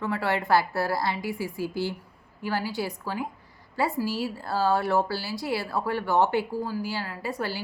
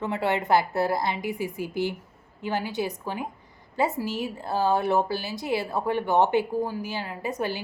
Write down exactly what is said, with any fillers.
rheumatoid factor, anti CCP ఇవన్నీ చేసుకొని plus నీ లోపల నుంచి ఒకవేళ వాపు ఎక్కువ ఉంది అని అంటే స్వెల్లింగ్